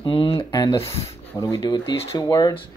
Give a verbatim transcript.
Mm and th. What do we do with these two words?